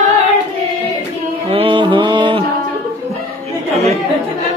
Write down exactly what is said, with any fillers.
birthday to you.